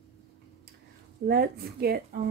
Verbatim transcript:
let's get on